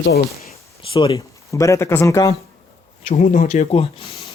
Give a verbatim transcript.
Сорі. Берете казанка, чугунного чи якого,